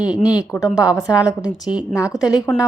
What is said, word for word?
నీ కుటుంబ అవసరాల గురించి నాకు తెలియకుండా